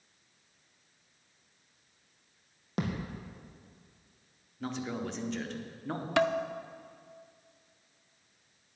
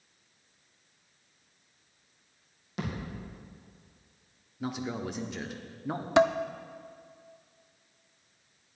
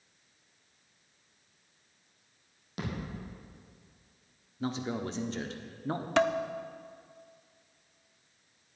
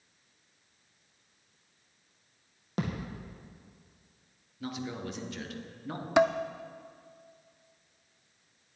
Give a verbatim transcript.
Not a girl was injured. Not